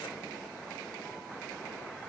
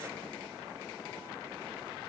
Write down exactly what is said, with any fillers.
(no speech)